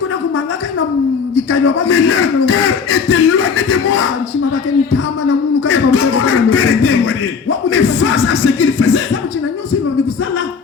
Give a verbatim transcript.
Mais leur cœur est éloigné de moi. Et pourquoi leur cœur est éloigné? Mais face à ce qu'il faisait,